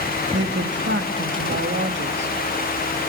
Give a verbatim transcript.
and contract into biologics.